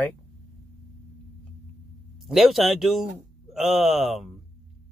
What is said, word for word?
Right? They were trying to do um